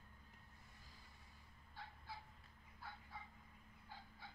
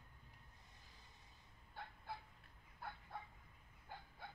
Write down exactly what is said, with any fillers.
(no speech)